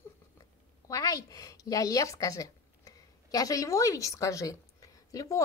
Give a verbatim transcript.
Ой, я Лев, скажи. Я же Львович, скажи. Львов.